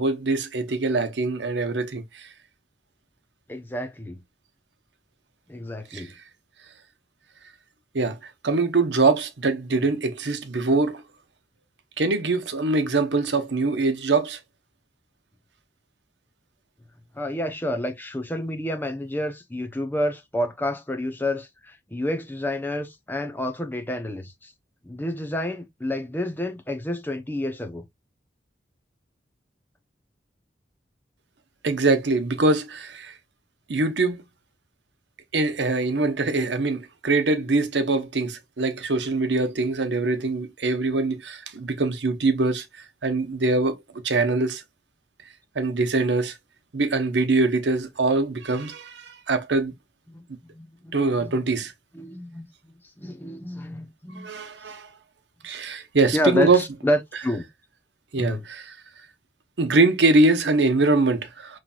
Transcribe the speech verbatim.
with this ethical hacking and everything. Exactly. Exactly. Yeah, coming to jobs that didn't exist before, can you give some examples of new age jobs? Uh, yeah, sure. Like social media managers, YouTubers, podcast producers, U X designers, and also data analysts. This design, like this, didn't exist twenty years ago. Exactly, because YouTube in- uh, invented, I mean, created these type of things like social media things and everything. Everyone becomes YouTubers and they have channels and designers be- and video editors all becomes after to, uh, twenties. Yeah, Yeah, speaking that's of, that's true. yeah, green careers and environment.